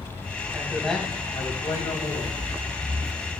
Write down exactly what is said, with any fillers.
After that, I will play no more.